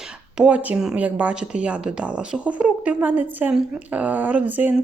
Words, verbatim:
Потім, як бачите, я додала сухофрукти, в мене це родзинки.